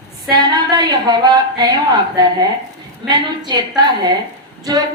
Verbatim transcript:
ਸੈਨਾ ਦਾ ਯਹੋਵਾ ਐਂ ਆਖਦਾ ਹੈ, ਮੈਨੂੰ ਚੇਤਾ ਹੈ ਜੋ